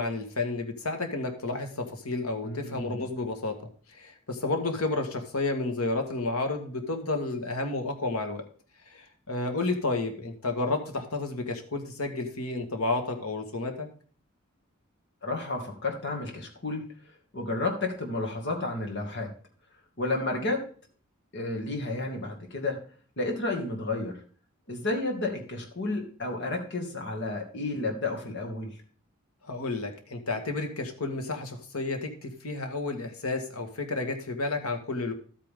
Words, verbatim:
عن الفن بتساعدك إنك تلاحظ تفاصيل أو تفهم رموز ببساطة، بس برضه الخبرة الشخصية من زيارات المعارض بتفضل أهم وأقوى مع الوقت. آه، قولي طيب أنت جربت تحتفظ بكشكول تسجل فيه انطباعاتك أو رسوماتك؟ صراحة فكرت أعمل كشكول وجربت أكتب ملاحظات عن اللوحات، ولما رجعت آه، ليها يعني بعد كده لقيت رأيي متغير. إزاي أبدأ الكشكول أو أركز على إيه اللي أبدأه في الأول؟ هقول لك أنت اعتبر الكشكول مساحة شخصية تكتب فيها أول إحساس أو فكرة جت في بالك عن كل لون.